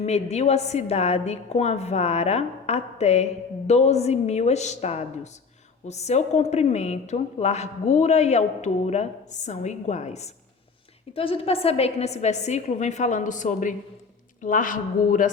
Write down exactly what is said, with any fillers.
mediu a cidade com a vara até doze mil estádios. O seu comprimento, largura e altura são iguais. Então, a gente percebe aí que nesse versículo vem falando sobre largura,